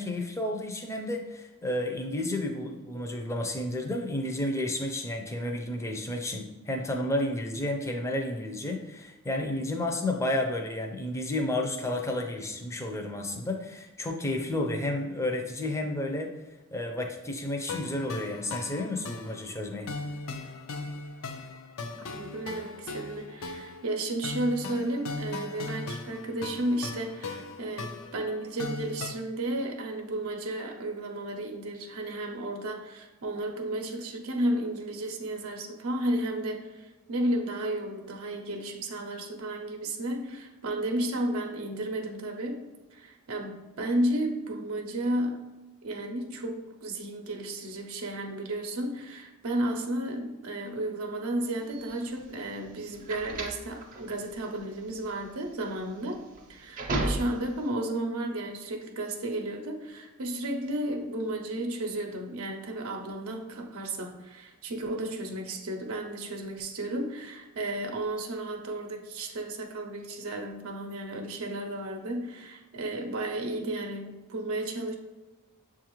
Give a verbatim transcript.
keyifli olduğu için hem de e, İngilizce bir bulmaca uygulaması indirdim. İngilizcemi geliştirmek için, yani kelime bilgimi geliştirmek için. Hem tanımlar İngilizce hem kelimeler İngilizce. Yani İngilizcemi aslında bayağı böyle, yani İngilizceye maruz kala kala geliştirmiş oluyorum aslında. Çok keyifli oluyor. Hem öğretici hem böyle e, vakit geçirmek için güzel oluyor yani. Sen seviyor musun bulmaca çözmeyi? Ya şimdi şöyle söyleyeyim, ee, benim erkek arkadaşım işte e, ben İngilizcemi geliştiririm diye hani bulmaca uygulamaları indir, hani hem orada onları bulmaya çalışırken hem İngilizcesini yazarsın falan, hani hem de ne bileyim daha iyi olur, daha iyi gelişim sağlarsın falan gibisine. Ben demiştim ama ben indirmedim tabii. Ya bence bulmaca yani çok zihin geliştirici bir şey, hani biliyorsun. Ben aslında e, uygulamadan ziyade daha çok e, biz bir gazete, gazete aboneliğimiz vardı zamanında. E, şu anda yok ama o zaman vardı, yani sürekli gazete geliyordu. Ve sürekli bulmacayı çözüyordum. Yani tabii ablamdan kaparsam. Çünkü o da çözmek istiyordu. Ben de çözmek istiyordum. E, ondan sonra hatta oradaki kişilere sakal bıyık çizerdim falan, yani öyle şeyler de vardı. E, bayağı iyiydi yani, bulmaya çalış